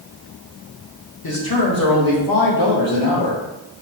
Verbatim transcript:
His terms are only five dollars an hour.